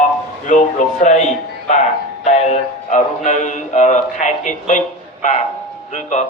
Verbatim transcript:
លោកលោកស្រីបាទដែលរស់នៅខេត្តគេបិចបាទឬក៏